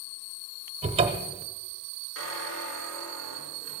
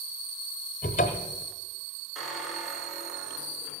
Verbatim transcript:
(no speech)